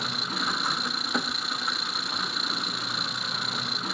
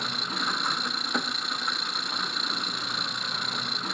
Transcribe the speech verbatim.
(no speech)